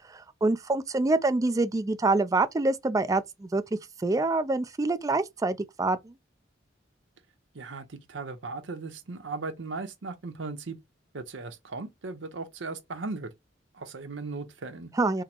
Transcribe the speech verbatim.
Und funktioniert denn diese digitale Warteliste bei Ärzten wirklich fair, wenn viele gleichzeitig warten? Ja, digitale Wartelisten arbeiten meist nach dem Prinzip, wer zuerst kommt, der wird auch zuerst behandelt, außer eben in Notfällen. Ha, ja.